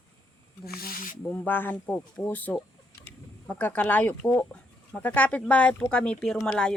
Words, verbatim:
Bumbahan. Bumbahan po, puso. Magkakalayo po. Magkakapit bahay po kami pero malayo